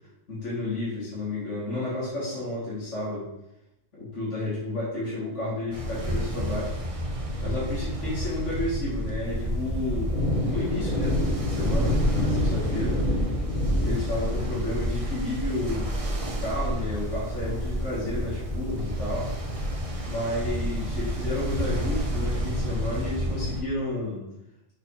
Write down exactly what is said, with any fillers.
no treino livre, se eu não me engano. Não, na classificação ontem, de sábado. O piloto da Red Bull bateu, chegou o carro dele ficar de cabeça para baixo. Mas é uma pista que tem que ser muito agressiva, né? A Red Bull, no início, né, do fim de semana, na sexta-feira, eles estavam com um problema de equilíbrio do carro, né? O carro saía muito de traseiro nas curvas e tal. Mas eles fizeram alguns ajustes durante o fim de semana e eles conseguiram